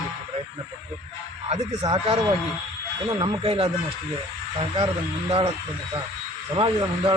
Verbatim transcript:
ಮಾಡಲಿಕ್ಕೆ ಪ್ರಯತ್ನಪಟ್ಟು ಅದಕ್ಕೆ ಸಹಕಾರವಾಗಿ ಏನೋ ನಮ್ಮ ಕೈಲಾದ ಮಟ್ಟಿಗೆ ಸಹಕಾರದ ಮುಂದಾಳತ್ವ ಸಮಾಜದ ಮುಂದಾಳ